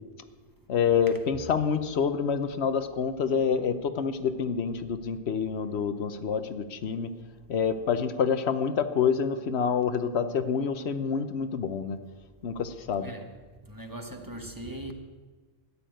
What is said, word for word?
é, pensar muito sobre, mas no final das contas é, é totalmente dependente do desempenho do, do Ancelotti e do time. É, a gente pode achar muita coisa e no final o resultado ser ruim ou ser muito, muito bom, né? Nunca se sabe. É, o negócio é torcer